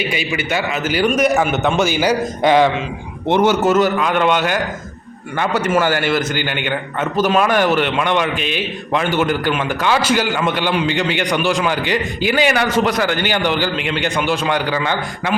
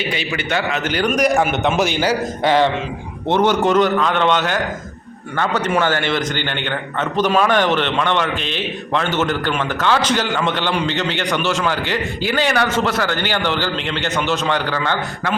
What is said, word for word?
கைப்பிடித்தார். அதிலிருந்து அந்த தம்பதியினர் ஒருவருக்கொருவர் ஆதரவாக நாற்பத்தி மூணாவது அனிவர்சரி நினைக்கிறேன் அற்புதமான ஒரு மன வாழ்க்கையை வாழ்ந்து கொண்டிருக்கும் அந்த காட்சிகள் நமக்கெல்லாம் மிக மிக சந்தோஷமாக இருக்குது. இன்றைய நாள் சூப்பர் ஸ்டார் ரஜினிகாந்த் அவர்கள் மிக மிக சந்தோஷமாக இருக்கிற நாள். நம்ம